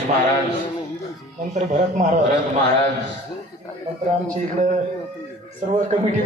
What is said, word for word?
महाराज नंतर भरत महाराज भरत महाराज नंतर आमच्या इकडं सर्व कमिटी